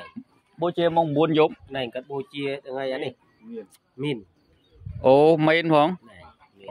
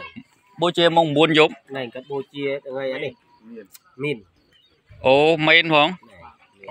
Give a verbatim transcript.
bôi chia mong buôn giống này cắt bôi chia ngày ấy này min ô main không